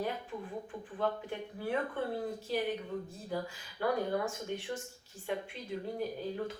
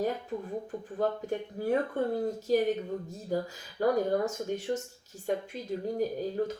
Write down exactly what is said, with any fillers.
pour vous, pour pouvoir peut-être mieux communiquer avec vos guides. Hein. Là, on est vraiment sur des choses qui, qui s'appuient de l'une et l'autre